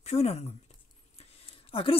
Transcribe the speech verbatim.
표현하는 겁니다. 아, 그래서